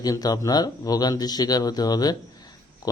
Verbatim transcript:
কিন্তু আপনার ভোগান্তির শিকার হতে হবে।